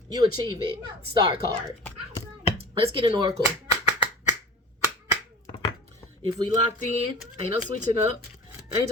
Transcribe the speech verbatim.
You achieve it. Star card. Let's get an oracle. If we locked in, ain't no switching up.